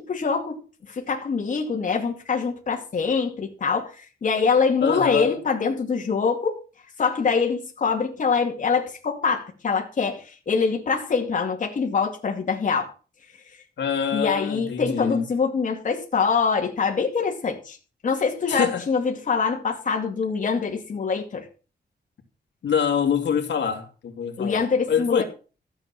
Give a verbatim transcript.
pro jogo ficar comigo, né? Vamos ficar junto para sempre e tal. E aí ela emula uhum. ele para dentro do jogo, só que daí ele descobre que ela é, ela é psicopata, que ela quer ele ali para sempre, ela não quer que ele volte para a vida real. Ah, e aí entendi. Tem todo o desenvolvimento da história e tal, é bem interessante. Não sei se tu já tinha ouvido falar no passado do Yandere Simulator. Não, nunca ouvi falar. Nunca ouvi falar. O Yandere Simulator.